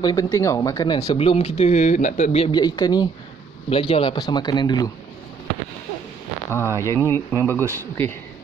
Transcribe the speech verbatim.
Paling penting tau makanan. Sebelum kita nak biak-biak ikan ni, belajarlah pasal makanan dulu. Ha, yang ni memang bagus. Okey.